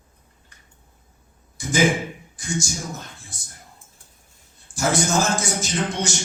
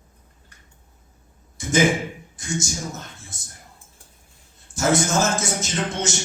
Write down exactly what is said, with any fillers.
근데 그 채로가 아니었어요. 다윗은 하나님께서 기름 부으시고